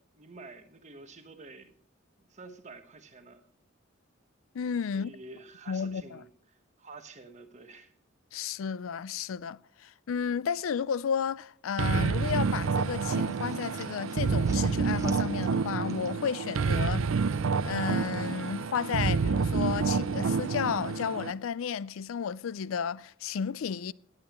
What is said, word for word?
你买那个游戏都得三四百块钱呢，所嗯，以还是挺花钱的，对。是的，是的，嗯，但是如果说，呃，如果要把这个钱花在这个这种兴趣爱好上面的话，我会选择，嗯，花在比如说请个私教教我来锻炼，提升我自己的形体。